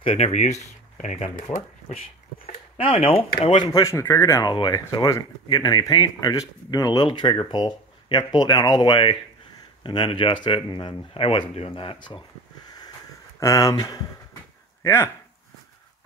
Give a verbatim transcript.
I've never used any gun before, which now I know. I wasn't pushing the trigger down all the way, so I wasn't getting any paint. I was just doing a little trigger pull. You have to pull it down all the way and then adjust it, and then I wasn't doing that, so um, yeah.